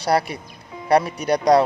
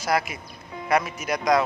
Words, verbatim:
sakit. Kami tidak tahu.